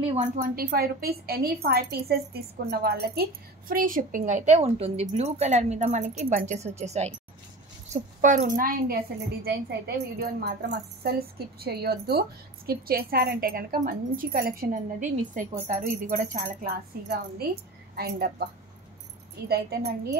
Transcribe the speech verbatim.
One twenty five rupees any five pieces తీసుకున్న వాళ్ళకి free shipping అయితే ఉంటుంది. బ్లూ కలర్ మీద మనకి బంచెస్ వచ్చేసాయి. సూపర్ ఉన్నాయండి అసలు డిజైన్స్ అయితే. వీడియోని మాత్రం అస్సలు స్కిప్ చేయొద్దు. స్కిప్ చేశారంటే కనుక మంచి కలెక్షన్ అన్నది మిస్ అయిపోతారు. ఇది కూడా చాలా క్లాసీగా ఉంది. అండ్ అబ్బా ఇదైతేనండి